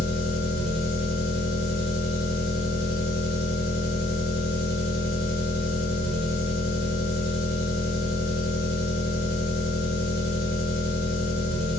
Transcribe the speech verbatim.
(no speech)